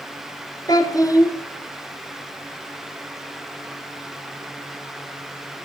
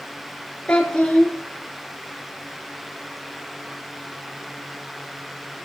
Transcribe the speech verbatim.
Thank you.